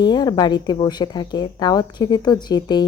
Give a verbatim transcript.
আর বাড়িতে বসে থাকে, দাওয়াত খেতে তো যেতেই